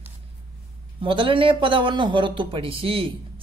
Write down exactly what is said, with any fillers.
ಮೊದಲನೇ ಪದವನ್ನು ಹೊರತುಪಡಿಸಿ